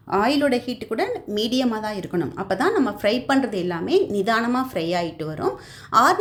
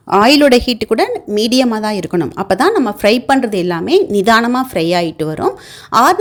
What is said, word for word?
ஆயிலோட heat கூட மீடியமாக தான் இருக்கணும். அப்போ தான் நம்ம ஃப்ரை பண்ணுறது எல்லாமே நிதானமாக ஃப்ரை ஆகிட்டு வரும்.